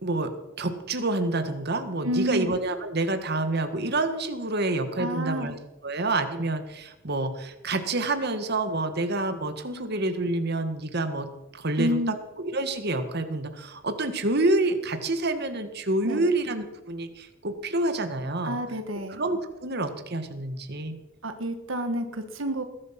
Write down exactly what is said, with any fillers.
뭐 격주로 한다든가 뭐 네가 음. 이번에 하면 내가 다음에 하고 이런 식으로의 역할 분담을 아. 하신 거예요? 아니면 뭐 같이 하면서 뭐 내가 뭐 청소기를 돌리면 네가 뭐 걸레로 음. 닦고 이런 식의 역할 분담 어떤 조율이 같이 살면은 네. 조율이라는 부분이 꼭 필요하잖아요. 아 네네. 그런 부분을 어떻게 하셨는지. 아 일단은 그 친구